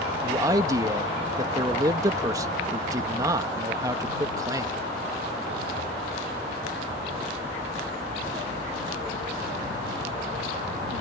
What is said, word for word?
The idea that there lived a person who did not know how to cook clam.